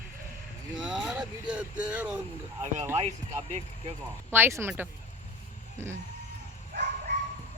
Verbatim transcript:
voice மட்டும்